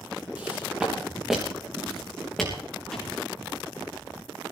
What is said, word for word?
(no speech)